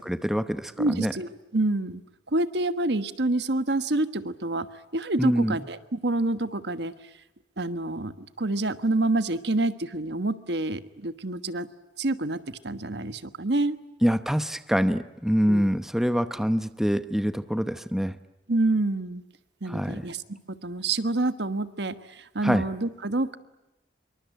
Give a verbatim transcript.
くれてるわけですからね。そうですよ。うん。こうやってやっぱり人に相談するってことは、やはりどこかうん。で、心のどこかで、あの、これじゃこのままじゃいけないっていう風に思ってる気持ちが強くなってきたんじゃないでしょうかね。いや、確かに、ううん。ん、それは感じているところですね。うん。なので、はい。休むことも仕事だと思って、あはい。の、どっかどうか